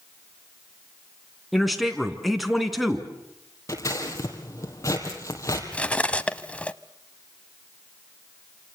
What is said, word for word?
Inner stateroom, A twenty-two.